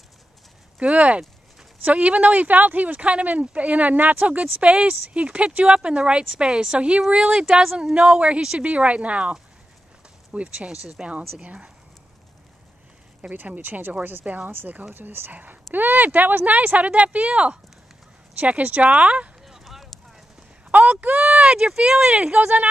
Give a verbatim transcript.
Good. So even though he felt he was kind of in, in a not so good space, he picked you up in the right space. So he really doesn't know where he should be right now. We've changed his balance again. Every time you change a horse's balance, they go through this type. Good. That was nice. How did that feel? Check his jaw. Oh, good. You're feeling it. He goes on